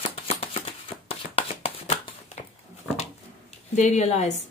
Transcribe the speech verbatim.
They realize